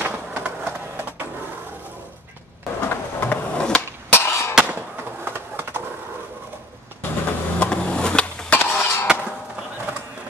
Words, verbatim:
(no speech)